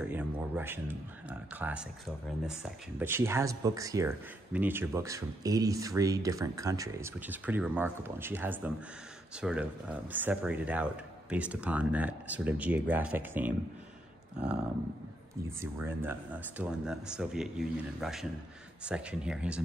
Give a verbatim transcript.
you know, more Russian uh, classics over in this section. But she has books here, miniature books from eighty-three different countries, which is pretty remarkable. And she has them sort of um, separated out based upon that sort of geographic theme. Um, you can see we're in the, uh, still in the Soviet Union and Russian section here. Here's